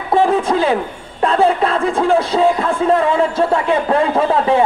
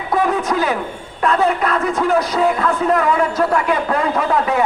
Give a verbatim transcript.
কবি ছিলেন, তাদের কাজই ছিল শেখ হাসিনার অন্যায্যতাকে বৈধতা দেয়া।